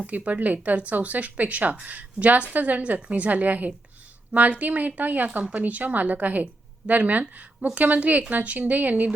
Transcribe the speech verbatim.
की पडले तर चौसष्टपेक्षा जास्त जण जखमी झाले आहेत. मालती मेहता या कंपनीच्या मालक आहेत. दरम्यान मुख्यमंत्री एकनाथ शिंदे यांनी